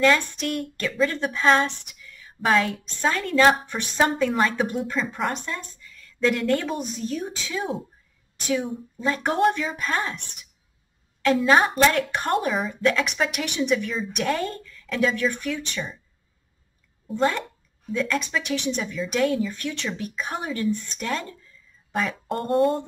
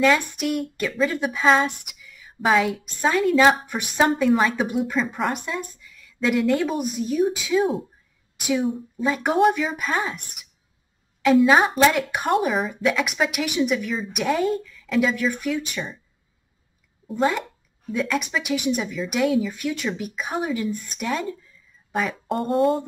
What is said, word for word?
nasty, get rid of the past by signing up for something like the Blueprint process that enables you too to let go of your past and not let it color the expectations of your day and of your future. Let the expectations of your day and your future be colored instead by all